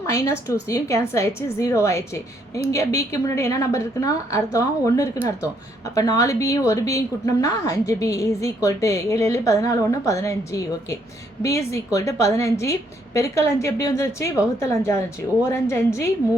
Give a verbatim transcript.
Minus two சியும் cancel ஆகிடுச்சு, zero ஆகிடுச்சு. இங்கே பிக்கு முன்னாடி என்ன நம்பர் இருக்குன்னா அர்த்தம் ஒன்று இருக்குன்னு அர்த்தம். அப்போ நாலு பியும் ஒரு பியும் கூட்டினோம்னா அஞ்சு பி இஸ் ஈக்குவல் டு ஏழு ஏழு பதினாலு ஒன்று பதினஞ்சு. Okay, B is equal to பதினஞ்சு பெருக்கல் அஞ்சு எப்படி வந்துருச்சு, வகுத்தல் அஞ்சு ஆச்சு. ஓர் அஞ்சு அஞ்சு மூ